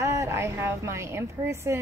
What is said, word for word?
I have my in-person